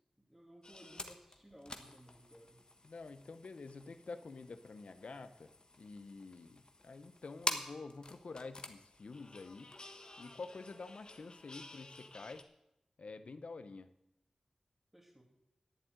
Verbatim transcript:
Eu não vou assistir aonde também. Não, então beleza, eu tenho que dar comida pra minha gata e aí então eu vou, vou procurar esses filmes aí e qualquer coisa dá uma chance aí pro Isekai, é bem daorinha. Fechou.